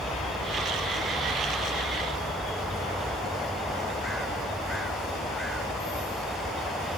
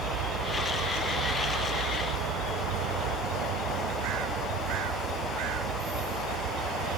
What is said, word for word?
(no speech)